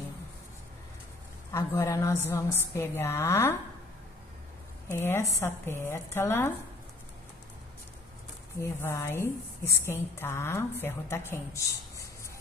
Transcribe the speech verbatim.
Agora, nós vamos pegar essa pétala e vai esquentar, o ferro tá quente.